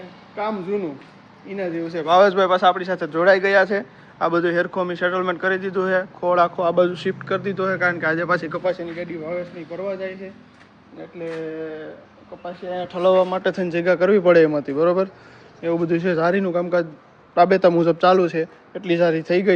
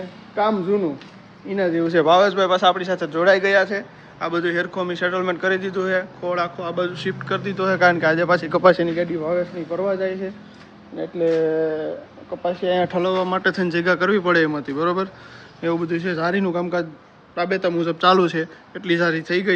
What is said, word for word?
કામ જૂનું એના જેવું છે. ભાવેશભાઈ પાછા આપણી સાથે જોડાઈ ગયા છે. આ બધું હેરખો મેં સેટલમેન્ટ કરી દીધું છે. ખોળ આખો આ બધું શિફ્ટ કરી દીધું છે, કારણ કે આજે પાછી કપાસીની ગાડી ભાવેશની ફરવા જાય છે, એટલે કપાસી અહીંયા ઠલવવા માટે થઈને જગ્યા કરવી પડે એમ હતી. બરાબર, એવું બધું છે. ઝારીનું કામકાજ રાબેતા મુજબ ચાલુ છે, એટલી સારી થઈ ગઈ.